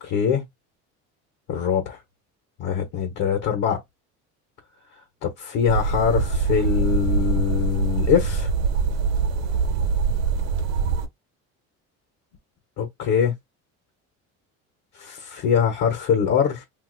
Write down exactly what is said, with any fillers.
اوكي الرابع، واحد اتنين تلاتة اربعة. طب فيها حرف الاف. اوكي فيها حرف الار.